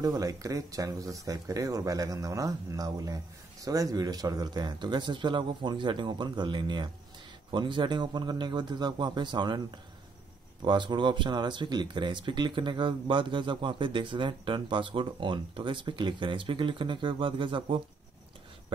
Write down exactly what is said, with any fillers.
Video को like करें, channel को सब्सक्राइब करें और बेल आइकन दबाना ना भूलें। सो गाइस वीडियो स्टार्ट करते हैं। तो गाइस सबसे पहले आपको फ़ोन की सेटिंग ओपन कर लेनी है। फ़ोन की सेटिंग ओपन करने के बाद आपको वहाँ पे साउंड एंड पासवर्ड का ऑप्शन आ रहा है, इस पर क्लिक करें। इस पर क्लिक करने के बाद गाइस आपको वहाँ पे देख सकते हैं टर्न पासवर्ड ऑन, तो गाइस इस पर क्लिक करें। इस पर क्लिक करने के बाद गाइस आपको